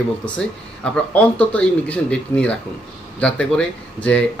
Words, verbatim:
বলতেছে আপনারা অন্তত ইমিগ্রেশন ডেট নিয়ে রাখুন, যাতে করে যে